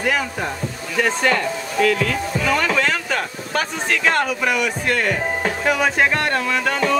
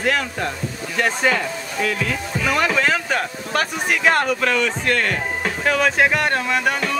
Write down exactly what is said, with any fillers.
Apresenta, Gessé, ele não aguenta. Passa um cigarro pra você. Eu vou chegar mandando